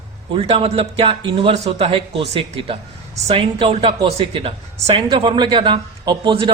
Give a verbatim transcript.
उल्टा मतलब क्या, इनवर्स होता है कोसेक थीटा। साइन का उल्टा कोसेक थीटा। साइन का फॉर्मूला क्या था, अपोजिट